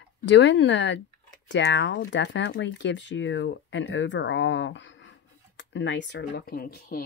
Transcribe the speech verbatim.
Doing the dowel definitely gives you an overall nicer looking can.